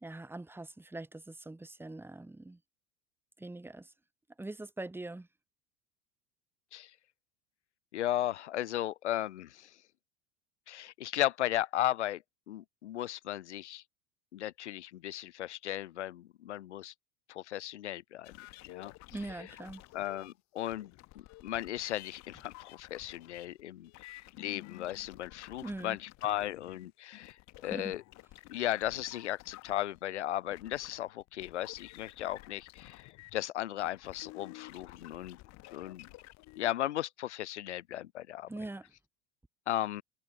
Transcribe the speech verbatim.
ja, anpassen, vielleicht, dass es so 'n bisschen, ähm, weniger ist. Wie ist das bei dir? Ja, also, ähm ich glaube, bei der Arbeit m muss man sich natürlich 'n bisschen verstellen, weil man muss professionell bleiben, ja? Ja, klar. Ähm, und m man ist ja nicht immer professionell im Leben, weißt du? Man flucht Mhm. manchmal und, äh, ja, das ist nicht akzeptabel bei der Arbeit und das ist auch okay, weißt du? Ich möchte auch nicht, dass andere einfach so rumfluchen und und ja, man muss professionell bleiben bei der Arbeit. Ja. Ähm